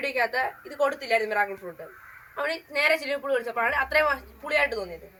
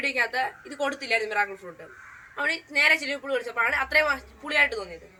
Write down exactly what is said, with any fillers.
ഇത് കൊടുത്തില്ലായിരുന്നു miracle fruit. അവന് നേരെ ചില്ലി പുളി കുടിച്ചപ്പോഴാണ് അത്രയും പുളിയായിട്ട് തോന്നിയത്.